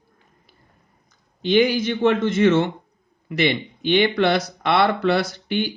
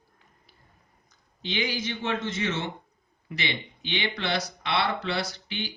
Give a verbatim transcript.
A is equal to zero, then A plus R plus T